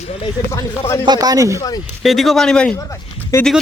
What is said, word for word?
ভাই পানি, এদিকেও পানি ভাই, এদিকেও